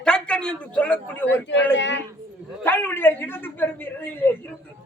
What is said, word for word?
தக்கன் என்று சொல்லக்கூடிய ஒரு பிள்ளை தன்னுடைய இடது பெருமையிலே இருந்து